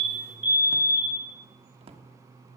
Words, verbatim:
(no speech)